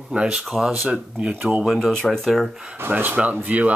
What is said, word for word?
Nice closet, your dual windows right there. Nice mountain view out.